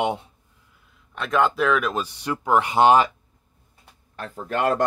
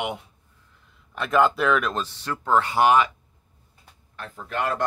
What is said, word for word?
I got there and it was super hot. I forgot about